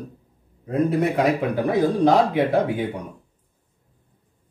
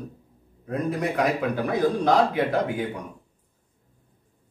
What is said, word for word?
ரெண்டுமே கனெக்ட் பண்ணிட்டோம்னா இது வந்து நாட் கேட்டாக பிஹேவ் பண்ணும்.